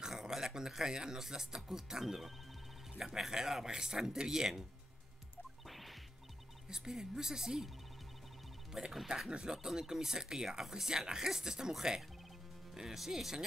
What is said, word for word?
Jorobada cuando caiga nos la está ocultando. La pegará bastante bien. Esperen, no es así. Puede contárnoslo todo en comisaría. Oficial, arreste a esta mujer. Eh, sí, señor.